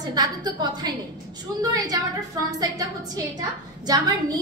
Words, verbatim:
তাদের তো কথাই নেই। সুন্দর এই জামাটার ফ্রন্ট সাইডটা হচ্ছে এটা, জামার